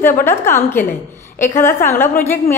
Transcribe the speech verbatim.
जबरदस्त काम केलंय. एखादा चांगला प्रोजेक्ट